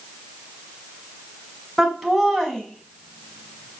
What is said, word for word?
But boy!